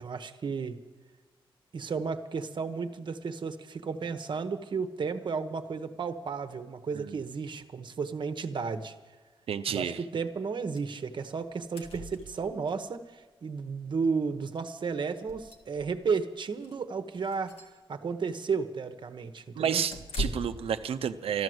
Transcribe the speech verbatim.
Eu acho que isso é uma questão muito das pessoas que ficam pensando que o tempo é alguma coisa palpável, uma coisa que Hum, existe, como se fosse uma entidade. Eu acho que o Entendi. tempo não existe, é que é só questão de percepção nossa e do- dos nossos elétrons é, repetindo o que já aconteceu, teoricamente, entendeu? Mas, tipo, no- na quinta, é,